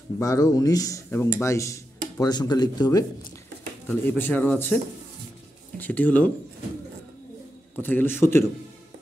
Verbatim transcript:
বারো উনিশ এবং বাইশ পরের সংখ্যা লিখতে হবে। তাহলে এই পাশে আরও আছে, সেটি হলো কোথায় গেল সতেরো।